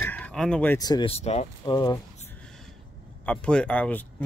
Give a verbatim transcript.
on the way to this stop, uh, I put, I was